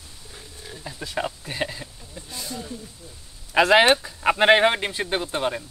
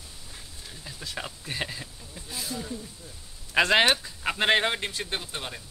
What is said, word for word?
এত সাপ কে যাই হোক আপনারা এইভাবে ডিম সিদ্ধ করতে পারেন